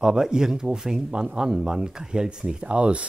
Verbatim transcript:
Aber irgendwo fängt man an, man hält es nicht aus.